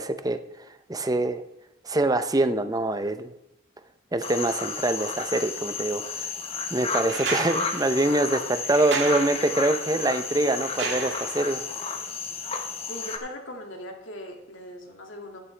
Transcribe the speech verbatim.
que se, se va haciendo, ¿no? El, el tema central de esta serie, como te digo. Me parece que más bien me has despertado nuevamente, creo que la intriga, ¿no? Por ver esta serie. Sí, yo te recomendaría que le des una segunda